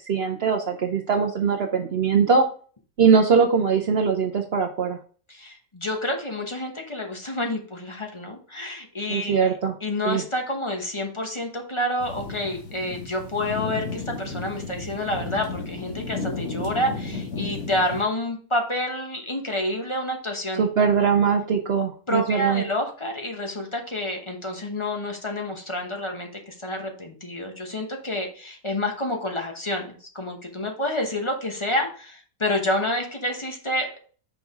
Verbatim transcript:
siente, o sea, que sí está mostrando arrepentimiento y no solo como dicen de los dientes para afuera. Yo creo que hay mucha gente que le gusta manipular, ¿no? Es Y cierto, y no sí. está como el cien por ciento claro, okey, eh, yo puedo ver que esta persona me está diciendo la verdad, porque hay gente que hasta te llora y te arma un papel increíble, una actuación Súper dramático, es propia verdad. del Oscar, y resulta que entonces no no están demostrando realmente que están arrepentidos. Yo siento que es más como con las acciones, como que tú me puedes decir lo que sea, pero ya una vez que ya hiciste